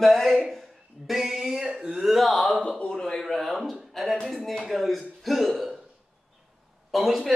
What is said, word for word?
May be love all the way round, and then this knee goes, huh. On which bit?